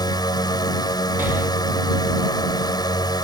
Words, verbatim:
(no speech)